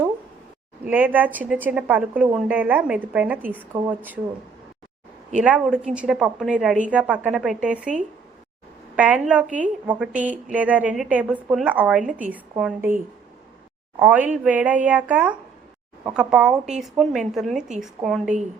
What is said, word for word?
లేదా చిన్న చిన్న పలుకులు ఉండేలా మెదుపైన తీసుకోవచ్చు. ఇలా ఉడికించిన పప్పుని రెడీగా పక్కన పెట్టేసి ప్యాన్లోకి ఒకటి లేదా రెండు టేబుల్ స్పూన్ల ఆయిల్ని తీసుకోండి. ఆయిల్ వేడయ్యాక ఒక పావు టీ స్పూన్ మెంతుల్ని తీసుకోండి.